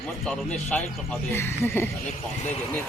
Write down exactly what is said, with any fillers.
我找到那山是好的，那房子的那。